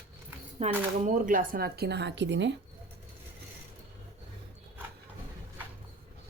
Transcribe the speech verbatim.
ನಾನಿವಾಗ ಮೂರು ಗ್ಲಾಸನ್ನು ಅಕ್ಕಿನ ಹಾಕಿದ್ದೀನಿ.